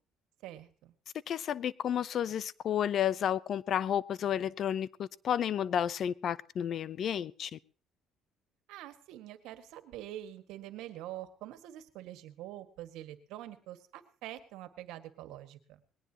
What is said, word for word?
Certo. Você quer saber como as suas escolhas ao comprar roupas ou eletrônicos podem mudar o seu impacto no meio ambiente? Ah, sim, eu quero saber e entender melhor como essas escolhas de roupas e eletrônicos afetam a pegada ecológica.